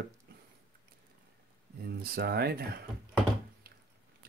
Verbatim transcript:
inside.